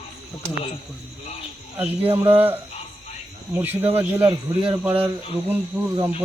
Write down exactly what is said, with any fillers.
আজকে আমরা মুর্শিদাবাদ জেলার ঘড়িয়ারপাড়ার রকুনপুর গ্রাম